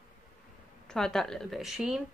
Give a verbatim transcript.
Tried that little bit of sheen.